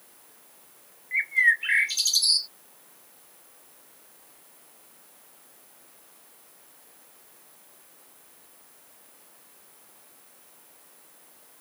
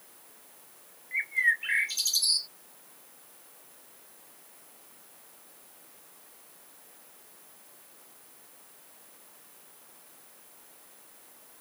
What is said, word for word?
(no speech)